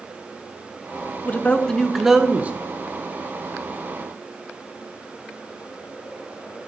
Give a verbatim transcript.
What about the new clothes?